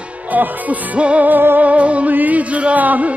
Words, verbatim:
Ah bu son icranı